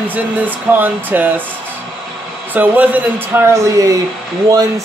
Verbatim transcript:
in this contest, so it wasn't entirely a one